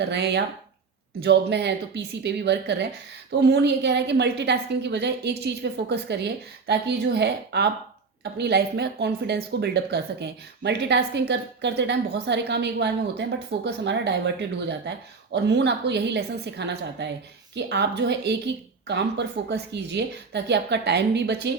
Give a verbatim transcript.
कर रहे हैं या जॉब में है तो पीसी पे भी वर्क कर रहे हैं, तो मून ये कह रहा है कि मल्टीटास्किंग की बजाय एक चीज़ पे फोकस करिए ताकि जो है आप अपनी लाइफ में कॉन्फिडेंस को बिल्डअप कर सकें। मल्टीटास्किंग कर करते टाइम बहुत सारे काम एक बार में होते हैं बट फोकस हमारा डाइवर्टेड हो जाता है, और मून आपको यही लेसन सिखाना चाहता है कि आप जो है एक ही काम पर फोकस कीजिए ताकि आपका टाइम भी बचे